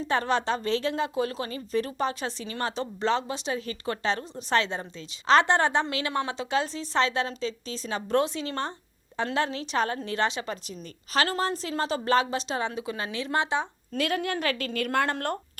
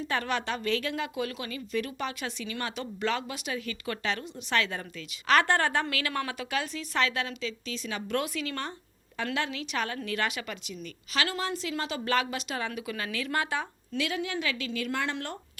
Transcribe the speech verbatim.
తర్వాత వేగంగా కోలుకొని విరూపాక్ష సినిమాతో బ్లాక్ బస్టర్ హిట్ కొట్టారు సాయిధరమ్ తేజ్. ఆ తర్వాత మేనమామతో కలిసి సాయిధరమ్ తేజ్ తీసిన బ్రో సినిమా అందరినీ చాలా నిరాశపరిచింది. హనుమాన్ సినిమాతో బ్లాక్ బస్టర్ అందుకున్న నిర్మాత నిరంజన్ రెడ్డి నిర్మాణంలో